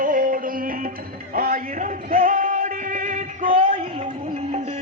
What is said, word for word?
ஆயிரம் கோடி கோயிலும் உண்டு.